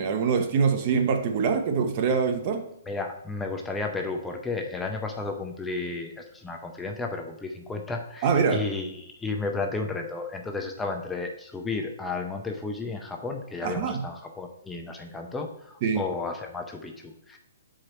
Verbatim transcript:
¿Algunos destinos así en particular que te gustaría visitar? Mira, me gustaría Perú, porque el año pasado cumplí, esto es una confidencia, pero cumplí cincuenta Ah, mira. y, y me planteé un reto. Entonces estaba entre subir al Monte Fuji en Japón, que ya habíamos Ajá. estado en Japón y nos encantó, Sí. o hacer Machu Picchu.